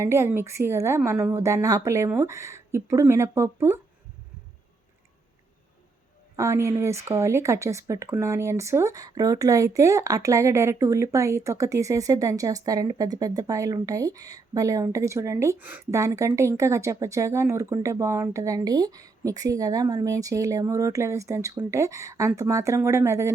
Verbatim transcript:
అండి అది మిక్సీ కదా, మనము దాన్ని ఆపలేము. ఇప్పుడు మినపప్పు, ఆనియన్ వేసుకోవాలి, కట్ చేసి పెట్టుకున్న ఆనియన్స్. రోట్లో అయితే అట్లాగే డైరెక్ట్ ఉల్లిపాయ తొక్క తీసేసే దంచేస్తారండి, పెద్ద పెద్ద పాయలు ఉంటాయి, భలే ఉంటుంది చూడండి. దానికంటే ఇంకా కచ్చపచ్చగా నూరుకుంటే బాగుంటుందండి. మిక్సీ కదా మనం ఏం చేయలేము, రోట్లో వేసి దంచుకుంటే అంత మాత్రం కూడా మెదగ